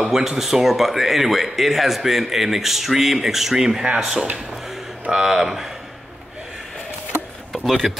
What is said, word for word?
I went to the store, but anyway, it has been an extreme, extreme hassle. Um, but look at